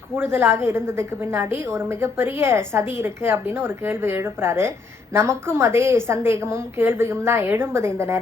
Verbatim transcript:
கூடுதலாக இருந்ததுக்கு பின்னாடி ஒரு மிகப்பெரிய சதி இருக்கு அப்படின்னு ஒரு கேள்வி எழுப்புறாரு. நமக்கும் அதே சந்தேகமும் கேள்வியும் தான் எழும்புது இந்த நேரம்.